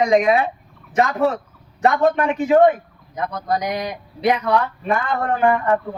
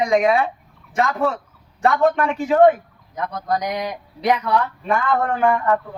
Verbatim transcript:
লাগে জাফত জাফত মানে কি জয় জাফত মানে বিয়া খাওয়া না হলো না আর